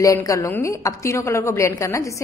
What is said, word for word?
Blend कर लूंगी। अब तीनों कलर को ब्लेंड करना जिससे